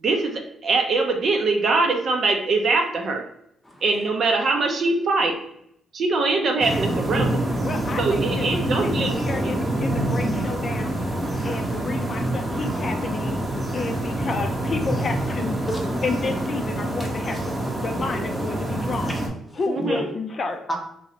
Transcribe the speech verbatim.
This is evidently God is somebody is after her. And no matter how much she fight, she gonna end up having to surrender. Well, so it, it don't get here is, is a great showdown, and the reason why stuff keeps happening is because people have to, in this season, are going to have to, the line is going to be drawn. Who will start?